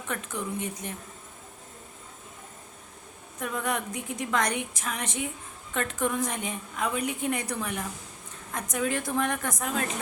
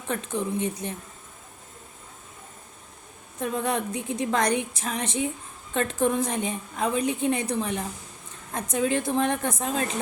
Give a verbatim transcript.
Cut करून घेतल्या. तर बघा अगदी किती बारीक छान अशी कट करून झाली आहे. आवडली की नाही तुम्हाला? आजचा व्हिडिओ तुम्हाला कसा वाटला?